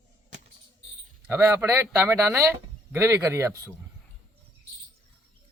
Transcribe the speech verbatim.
હવે આપણે ટામેટાને ગ્રેવી કરી આપશું.